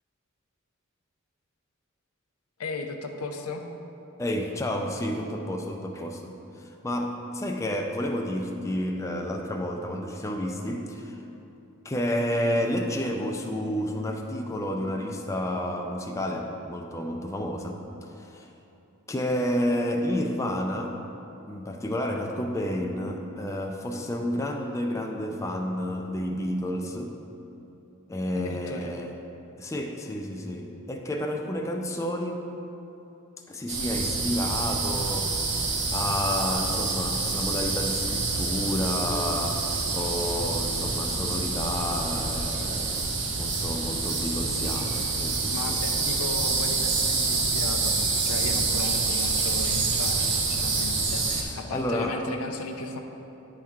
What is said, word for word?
Ehi, tutto a posto? Ehi, ciao, sì, tutto a posto, tutto a posto. Ma sai che volevo dirti eh, l'altra volta, quando ci siamo visti, che leggevo su, su un articolo di una rivista musicale molto, molto famosa, che in Nirvana, in particolare Kurt Cobain, eh, fosse un grande, grande fan dei Beatles. Addirittura. E... Sì, sì, sì, sì. E che per alcune canzoni si sia ispirato a, insomma, la modalità di scrittura o insomma sonorità eh, molto, molto beatlesiane, sì, sì, Ma sì. è tipo quali canzoni si è ispirato? Cioè io non conosco molto i Nirvana sinceramente, a parte Allora, ovviamente le canzoni che fa.